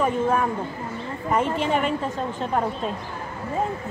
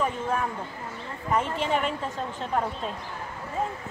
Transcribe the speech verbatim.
Ayudando. Ahí tiene veinte sauces para usted.